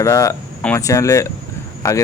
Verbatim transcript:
যারা আমার চ্যানেলে আগে